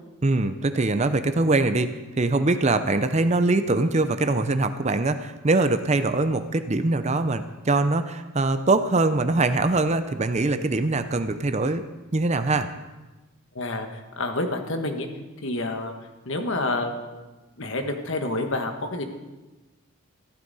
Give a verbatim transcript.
Ừm, thế thì, à, nói về cái thói quen này đi, thì hông biết là bạn đã thấy nó lý tưởng chưa? Và cái đồng hồ sinh học của bạn á, nếu mà được thay đổi một cái điểm nào đó mà cho nó, ờ, tốt hơn, mà nó hoàn hảo hơn á, thì bạn nghĩ là cái điểm nào cần được thay đổi như thế nào ha? À, à, với bản thân mình ấy, thì, ờ, nếu mà để được thay đổi và có cái gì